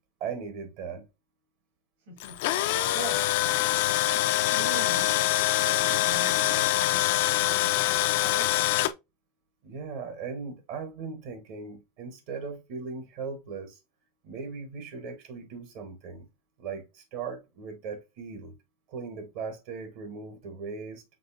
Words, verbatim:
I needed that. Yeah, I mean, Yeah, and I've been thinking instead of feeling helpless, maybe we should actually do something. Like start with that field, clean the plastic, remove the waste,